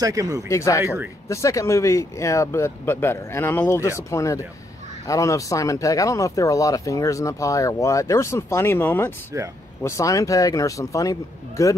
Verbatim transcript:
second movie. Exactly. I agree. The second movie, yeah, but but better. And I'm a little disappointed. Yeah. Yeah. I don't know if Simon Pegg. I don't know if there were a lot of fingers in the pie or what. There were some funny moments. Yeah. With Simon Pegg, and there were some funny, good